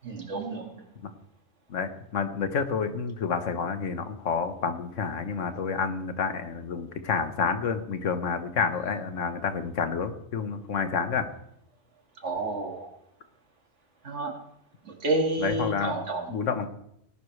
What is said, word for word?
Ừm, đúng, đúng, đúng. Mà đấy, mà đợt trước tôi cũng thử vào Sài Gòn thì nó cũng có quán bún chả ấy, nhưng mà tôi ăn người ta lại dùng cái chả rán cơ. Bình thường mà bún chả nội ấy, là người ta phải dùng chả nướng chứ không, không ai rán cả. Ồ, nó một cái Đấy, hoặc là còn còn bún đậu